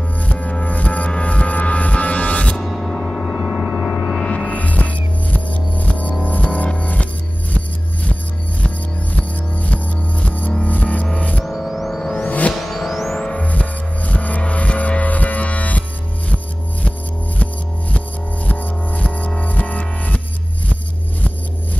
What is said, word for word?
(no speech)